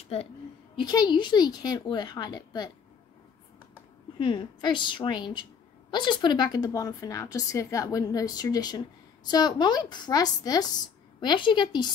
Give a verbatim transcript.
but you can usually you can auto hide it, but hmm, very strange. Let's just put it back at the bottom for now, just to get that Windows tradition. So when we press this, we actually get these